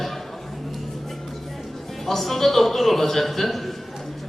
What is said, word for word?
Aslında doktor olacaktı.